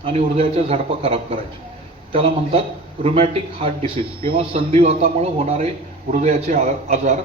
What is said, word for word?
आणि हृदयाच्या झडपा खराब करायचे. त्याला म्हणतात रुमॅटिक हार्ट डिसीज किंवा संधिवातामुळे होणारे हृदयाचे आजार